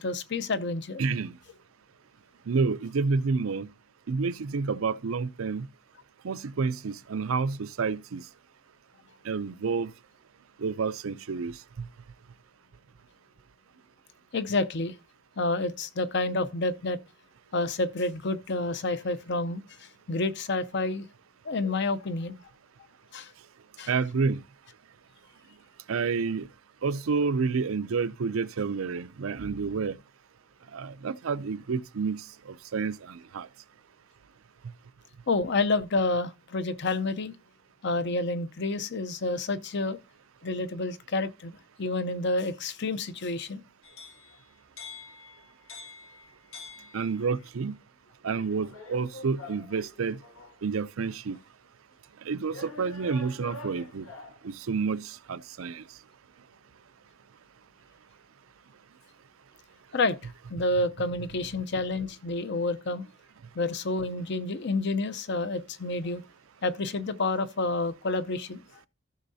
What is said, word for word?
or space adventure? No, it's definitely more. It makes you think about long term consequences and how societies evolved over centuries. Exactly. Uh, it's the kind of depth that uh, separate good uh, sci-fi from great sci-fi, in my opinion. I agree. I also really enjoy Project Hail Mary by Andy Weir. Uh, that had a great mix of science and heart. Oh, I loved uh, Project Hail Mary. Uh, Real and Grace is uh, such a relatable character, even in the extreme situation. And Rocky and was also invested in their friendship. It was surprisingly emotional for a book with so much hard science. Right, the communication challenge they overcome were so ingen- ingenious. Uh, it's made you appreciate the power of uh, collaboration.